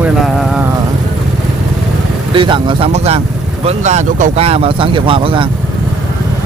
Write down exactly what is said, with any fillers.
Đây là đi thẳng ở sang Bắc Giang, vẫn ra chỗ cầu Ca và sang Hiệp Hòa Bắc Giang.